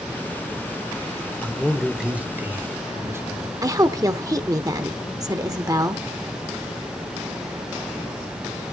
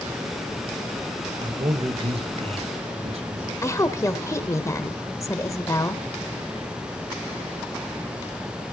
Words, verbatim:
I wonder if he's dead. I hope he'll hate me then, said Isabel.